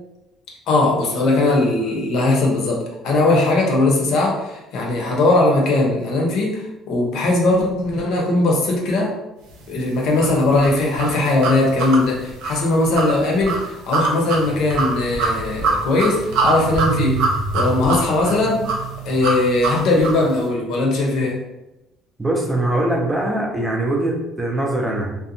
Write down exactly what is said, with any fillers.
اه بص اقول لك انا اللي هيحصل بالظبط. انا اول حاجه طالما لسه ساعه، يعني هدور على مكان انام فيه، وبحيث برضه ان انا اكون بصيت كده المكان مثلا هدور عليه فيه، هل في حيوانات كلام من ده، حاسس ان هو مثلا لو امن اروح مثلا مكان آه، كويس اعرف انام فيه. ولما اصحى مثلا آه، هبدا اليوم بقى من اول، ولا انت شايف ايه؟ بص انا هقول لك بقى يعني وجهة نظر انا.